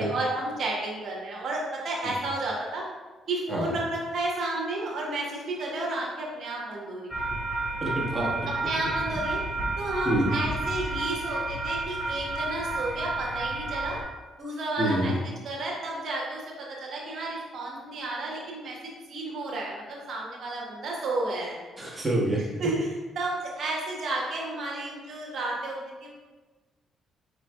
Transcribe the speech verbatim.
और हम चैटिंग कर रहे हैं और पता है ऐसा हो जाता था कि हाँ, फ़ोन हाँ। रख रखा है सामने और मैसेज भी कर रहे हैं और आँखें अपने आप बंद हो रही हैं। अरे बाप रे! अपने आप बंद हो रही है, तो हम हुँ, ऐसे ही सोते थे कि एक जना सो गया पता ही नहीं चला, दूसरा वाला हुँ। मैसेज कर रहा है तब जाके उसे पता चला कि हाँ रिस्पॉन्स नहीं आ रहा लेकिन मैसेज सीन हो रहा है, मतलब सामने वाला बंदा सो गया है। सो गया। तब ज ऐसे जाके हमारी जो रातें होती थी